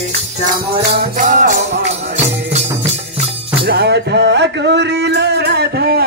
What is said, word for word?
श्यामर राधा करिल राधा